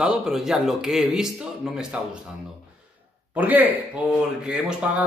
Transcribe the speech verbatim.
pero ya lo que he visto no me está gustando. ¿Por qué? Porque hemos pagado